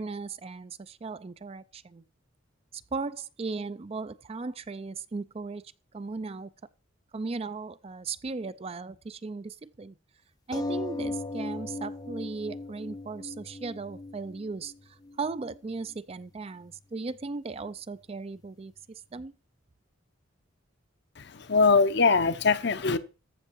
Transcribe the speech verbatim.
awareness and social interaction. Sports in both countries encourage communal co- communal uh, spirit while teaching discipline. I think these games subtly reinforce societal values. How about music and dance? Do you think they also carry belief system? Well, yeah, definitely.